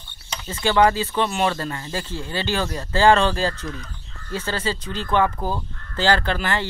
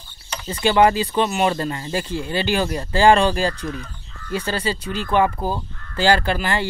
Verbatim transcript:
इसके बाद इसको मोड़ देना है। देखिए रेडी हो गया, तैयार हो गया चूड़ी। इस तरह से चूड़ी को आपको तैयार करना है।